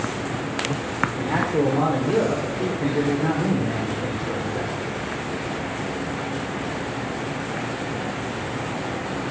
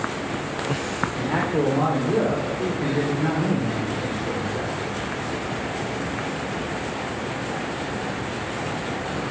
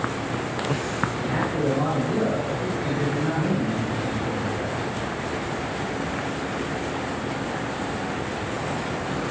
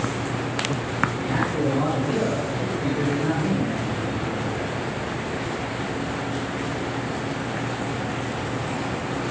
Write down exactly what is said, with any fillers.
Actual money here, these people do not mean that.